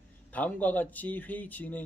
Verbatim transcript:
다음과 같이 회의 진행